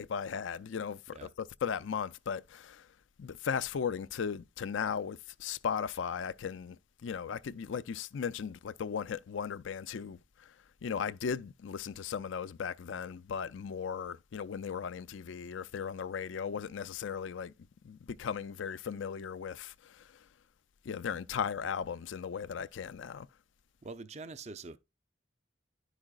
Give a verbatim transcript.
if I had, you know, for, yeah. for, for that month. But fast forwarding to, to now with Spotify, I can, you know, I could, like you mentioned, like the one hit wonder bands who, you know, I did listen to some of those back then, but more, you know, when they were on M T V or if they were on the radio, I wasn't necessarily like becoming very familiar with, you know, their entire albums in the way that I can now. Well, the genesis of